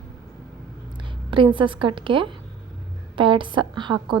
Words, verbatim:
princess ಕಟ್ಗೆ pads ಹಾಕೋದು